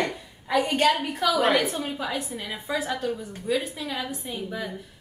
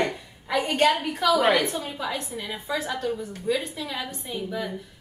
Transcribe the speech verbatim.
I, it gotta be cold. Right. And they told me to put ice in it. And at first I thought it was the weirdest thing I ever seen, mm-hmm. but